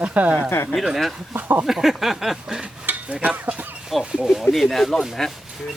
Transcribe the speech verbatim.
นี่ด้วยนะนะครับโอ้โหนี่นะร่อนนะฮะ